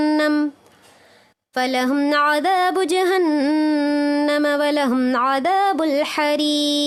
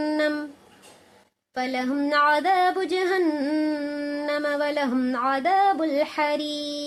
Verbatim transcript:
فلهم عذاب جهنم ولهم عذاب الحريق